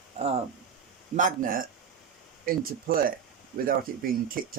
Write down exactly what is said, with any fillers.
uh, magnet into play without it being kicked